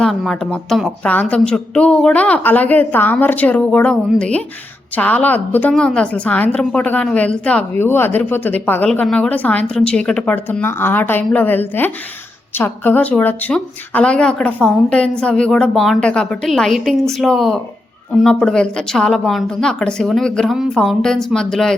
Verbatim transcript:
అన్నమాట. మొత్తం ఒక ప్రాంతం చుట్టూ కూడా అలాగే తామర చెరువు కూడా ఉంది. చాలా అద్భుతంగా ఉంది అసలు. సాయంత్రం పూట కానీ వెళ్తే ఆ వ్యూ అదిరిపోతుంది. పగల కన్నా కూడా సాయంత్రం చీకటి పడుతున్న ఆ టైంలో వెళ్తే చక్కగా చూడొచ్చు. అలాగే అక్కడ ఫౌంటైన్స్ అవి కూడా బాగుంటాయి కాబట్టి లైటింగ్స్లో ఉన్నప్పుడు వెళ్తే చాలా బాగుంటుంది. అక్కడ శివుని విగ్రహం ఫౌంటైన్స్ మధ్యలో